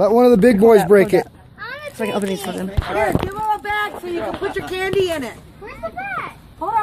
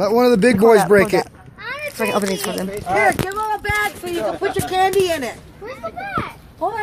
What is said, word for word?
Let one of the big boys that, break it. So I can open these for them. Here, give him a bag so you can put your candy in it. Where's the bag?